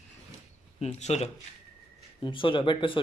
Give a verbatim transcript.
सो जाओ, सो जाओ, बेड पे सो